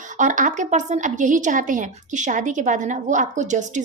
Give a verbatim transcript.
और आपके पर्सन अब यही चाहते हैं कि शादी के बाद है ना वो आपको जस्टिस